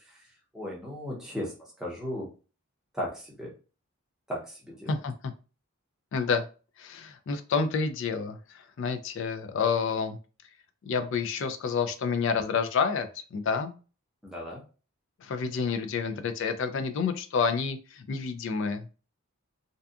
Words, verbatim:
Ой, ну, честно скажу, так себе, так себе дело. Да, ну, в том-то и дело. Знаете, а, я бы еще сказал, что меня раздражает, да, Да-да. в поведении людей в интернете. Это когда они думают, что они невидимые.